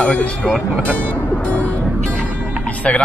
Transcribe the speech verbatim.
Auto schon. Instagram.